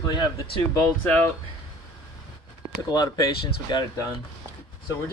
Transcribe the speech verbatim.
We have the two bolts out. Took a lot of patience, we got it done. So we're